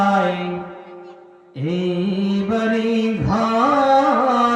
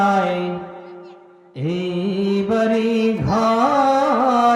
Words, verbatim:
এইবারে ঘর